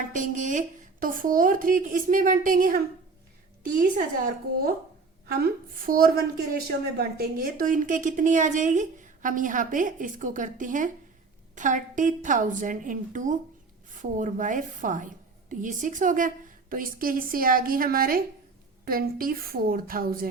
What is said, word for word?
बांटेंगे तो four three इसमें बांटेंगे हम, तीस हजार को हम फोर वन के रेशियो में बांटेंगे तो इनके कितनी आ जाएगी। हम यहाँ पे इसको करते हैं thirty thousand into four by five, तो ये सिक्स हो गया। तो इसके हिस्से आ गई हमारे ट्वेंटी फोर थाउजेंड।